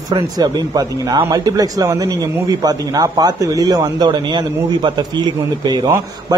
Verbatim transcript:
Difference அப்படின்னு பாத்தீங்கன்னா மல்டிபிளெக்ஸ்ல வந்து நீங்க மூவி பாத்தீங்கன்னா பார்த்து வெளியில வந்த உடனே அந்த மூவி பார்த்த ஃபீலுக்கு வந்து போயிடும்.